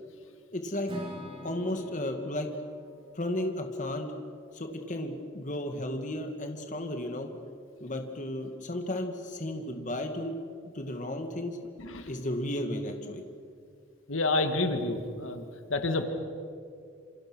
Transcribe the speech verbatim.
It's like almost uh, like pruning a plant so it can grow healthier and stronger, you know. But uh, sometimes saying goodbye to, to the wrong things is the real win, actually. Yeah, I agree with you. Um, that is a